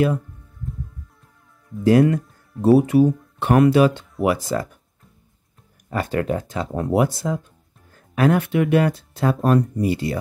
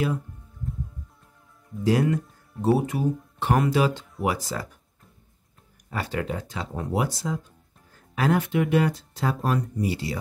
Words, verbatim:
then go to com.whatsapp. After that, tap on WhatsApp, and after that, tap on Media.